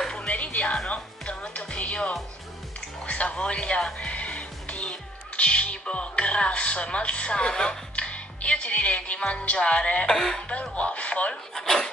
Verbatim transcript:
pomeridiano, dal momento che io ho questa voglia di cibo grasso e malsano, io ti direi di mangiare un bel waffle